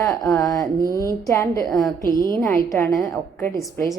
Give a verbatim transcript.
neat and clean ആയിട്ടാണ് ഒക്കെ display